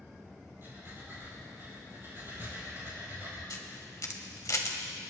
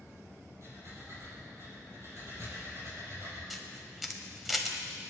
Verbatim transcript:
(no speech)